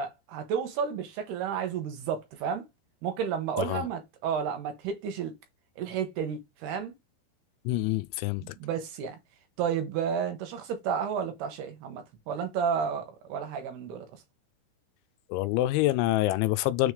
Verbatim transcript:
هتوصل بالشكل اللي انا عايزه بالظبط، فاهم؟ ممكن لما اقولها اه ما ت... اه لا ما تهتش ال... الحته دي، فاهم؟ امم فهمتك. بس يعني. طيب آه، انت شخص بتاع قهوه ولا بتاع شاي عامه، ولا انت ولا حاجه من دولت اصلا؟ والله انا يعني بفضل